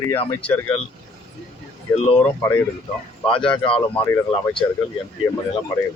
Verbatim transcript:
பெரிய அமைச்சர்கள் எல்லோரும் படையெடுக்கிட்டோம். பாஜக ஆளும் மாநிலங்கள் அமைச்சர்கள் எம்பி எம்எல்ஏ எல்லாம் படையெடுத்தோம்.